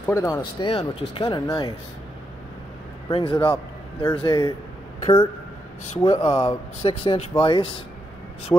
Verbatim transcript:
Put it on a stand, which is kind of nice. Brings it up. There's a Curt uh, six inch vise.